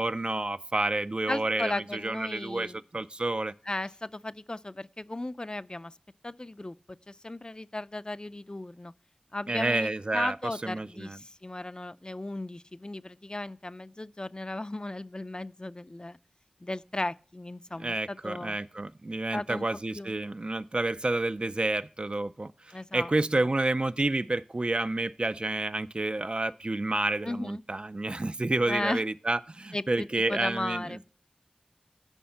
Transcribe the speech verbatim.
Giorno a fare due ore, da Calcola che mezzogiorno alle due noi sotto al sole. eh, è stato faticoso perché comunque noi abbiamo aspettato il gruppo, c'è sempre il ritardatario di turno, abbiamo Eh, esa iniziato posso immaginare. tardissimo, erano le undici, quindi praticamente a mezzogiorno eravamo nel bel mezzo del del trekking, insomma è Ecco, stato ecco, diventa stato un po' quasi più sì, una traversata del deserto dopo. E questo è esatto. uno dei motivi per cui a me piace anche, uhm, più il mare della Mh-mh. montagna, se ti devo dire la Eh, verità, sei più perché tipo da alme mare.